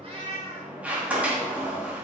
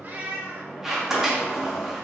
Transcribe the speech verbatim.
(no speech)